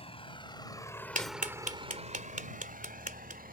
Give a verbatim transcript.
(no speech)